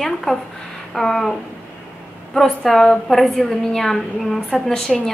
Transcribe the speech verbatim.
оттенков. Просто поразило меня соотношение